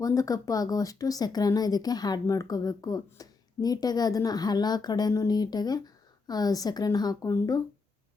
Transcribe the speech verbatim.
ಒಂದು ಕಪ್ ಆಗುವಷ್ಟು ಸಕ್ಕರೆನ ಇದಕ್ಕೆ ಆ್ಯಡ್ ಮಾಡ್ಕೋಬೇಕು. ನೀಟಾಗಿ ಅದನ್ನು ಎಲ್ಲ ಕಡೆಯೂ ನೀಟಾಗಿ ಸಕ್ಕರೆನ ಹಾಕ್ಕೊಂಡು